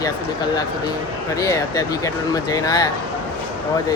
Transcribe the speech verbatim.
ત્યાં સુધી કલાક સુધી ફરીએ. અત્યારે ડિકેટલોનમાં જઈને આવ્યા.